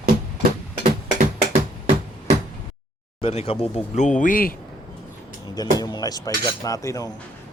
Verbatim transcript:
Ni Kabubog Louie. Ang galing yung mga spy jack natin, oh.